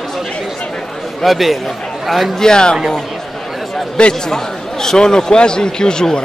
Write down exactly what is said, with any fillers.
Va bene, andiamo. Betty, sono quasi in chiusura.